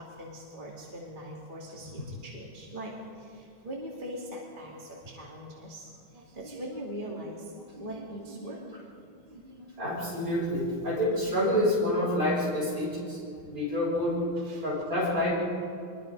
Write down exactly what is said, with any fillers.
often starts when life forces you to change. Like when you face setbacks or challenges, that's when you realize what needs work. Absolutely. I think struggle is one of life's best teachers. We grow both from tough time